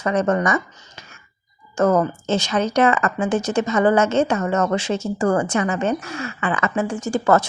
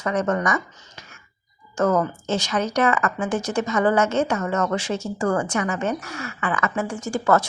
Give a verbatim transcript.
Transferable না। তো এই শাড়িটা আপনাদের যদি ভালো লাগে তাহলে অবশ্যই কিন্তু জানাবেন, আর আপনাদের যদি পছন্দ